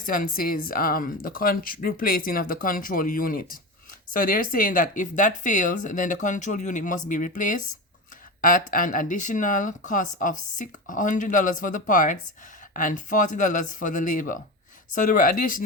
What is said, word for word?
question says um, the con- replacing of the control unit. So they're saying that if that fails, then the control unit must be replaced at an additional cost of six hundred dollars for the parts and forty dollars for the labor. So there were additional